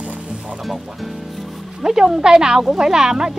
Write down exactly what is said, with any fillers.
Khó là bông quá. Nói chung cây nào cũng phải làm đó.